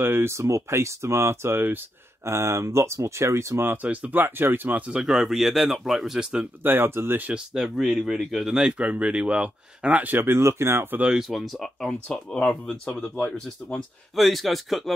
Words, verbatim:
some more paste tomatoes, um, lots more cherry tomatoes. The black cherry tomatoes I grow every year. They're not blight resistant, but they are delicious. They're really, really good, and they've grown really well. And actually, I've been looking out for those ones on top rather than some of the blight resistant ones. But these guys cook